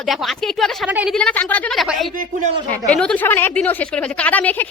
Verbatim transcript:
দেখো আজকে একটু আগে সাবানটা এনে দিলে না চান করার জন্য, দেখো এই নতুন সাবান একদিনেও শেষ করে ফেলছে, কাদা মেখে